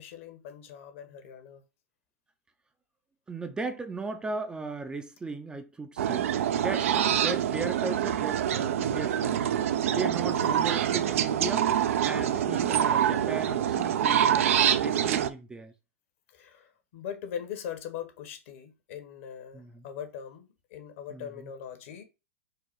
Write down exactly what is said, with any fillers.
especially in Punjab and Haryana. No, that not a uh, wrestling, I should say. That's that's their culture. That's uh, India's culture. They're not wrestling in India, and in uh, Japan also they have wrestling in there. But when we search about Kushti in uh, Mm-hmm. our term, in our Mm-hmm. terminology,